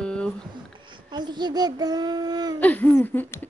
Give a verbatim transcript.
I look at the